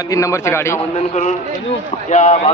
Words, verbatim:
तीन नंबरची गाडी